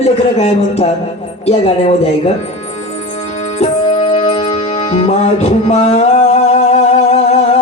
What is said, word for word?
लेकरं काय म्हणतात या गाण्यामध्ये आहे का, माझी मा